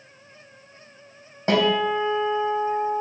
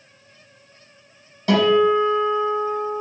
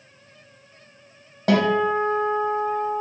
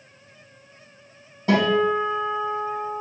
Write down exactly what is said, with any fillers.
(no speech)